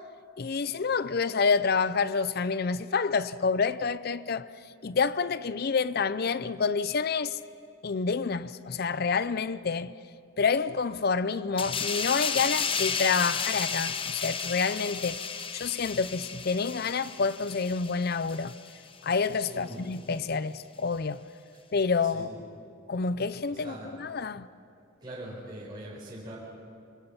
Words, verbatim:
Y dice, no, que voy a salir a trabajar yo, o sea, a mí no me hace falta, si cobro esto, esto, esto. Y te das cuenta que viven también en condiciones indignas, o sea, realmente, pero hay un conformismo y no hay ganas de trabajar acá. O sea, realmente, yo siento que si tenés ganas, podés conseguir un buen laburo. Hay otras situaciones especiales, obvio, Sí, pero como que hay gente muy claro, vaga. claro, eh, obviamente siempre